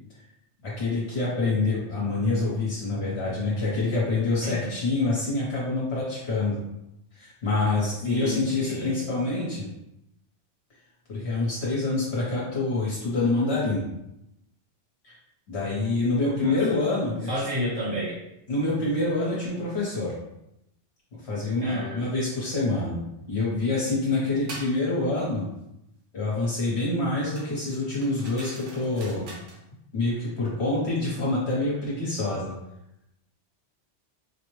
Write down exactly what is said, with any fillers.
aquele que aprendeu, a manias ou vício, na verdade, né? Que é aquele que aprendeu certinho, assim, acaba não praticando. Mas, e eu Sim, senti isso sim. principalmente porque há uns três anos pra cá tô estudando mandarim. Daí, no meu primeiro Ah, ano, eu ti- fazinho também. no meu primeiro ano eu tinha um professor. Eu fazia uma, uma Ah, vez por semana. E eu vi assim que naquele primeiro ano eu avancei bem mais do que esses últimos dois que eu tô meio que por conta e de forma até meio preguiçosa.